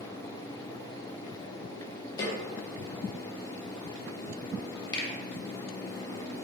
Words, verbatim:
(no speech)